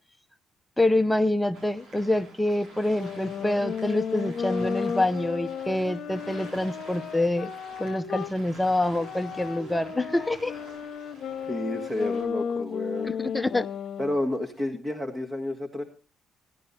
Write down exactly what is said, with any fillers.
Pero imagínate, o sea, que, por ejemplo, el pedo te lo estés echando en el baño y que te teletransporte con los calzones abajo a cualquier lugar. Sí, sería re loco, weón. Pero no, es que viajar diez años atrás.